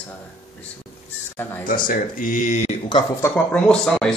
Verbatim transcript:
essa, esse, esse canais. Tá, né? Certo. E o Cafofo tá com uma promoção, é